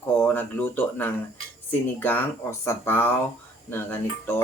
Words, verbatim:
ko nagluto ng sinigang o sabaw na ganito.